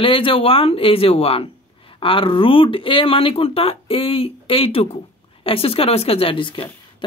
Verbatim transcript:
এই যে ওয়ান এই যে ওয়ান আর রুট এ মানে কোনটা এই এইটুকু x square Y square Z square